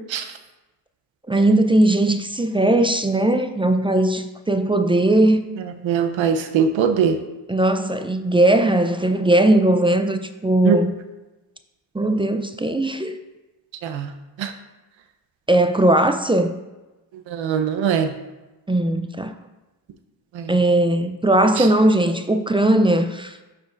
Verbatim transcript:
Ainda tem gente que se veste, né? É um país que tem poder. É um país que tem poder. Nossa, e guerra, já teve guerra envolvendo, tipo, Hum, meu Deus, quem? Já. É a Croácia? Não, não é. Hum, tá. É. É, Croácia não, gente. Ucrânia.